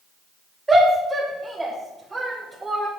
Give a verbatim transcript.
Mister Penis turned toward